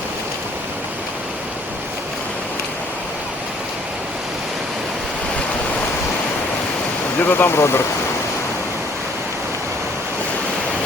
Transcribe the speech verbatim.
Где-то там Роберт.